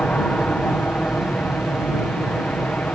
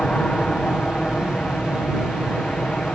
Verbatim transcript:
(no speech)